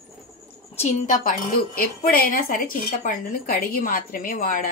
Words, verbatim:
చింతపండు, ఎప్పుడైనా సరే చింతపండును కడిగి మాత్రమే వాడాలి.